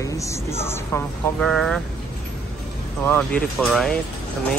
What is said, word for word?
This is from Hoggar. Wow, beautiful, right? It's amazing.